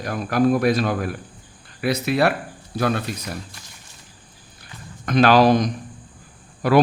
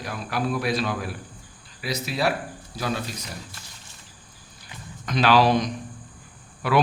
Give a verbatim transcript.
coming of age novel. Rest three are genre fiction. Now